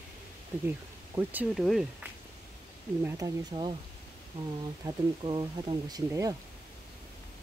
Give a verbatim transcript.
여기 고추를 이 마당에서 어, 다듬고 하던 곳인데요.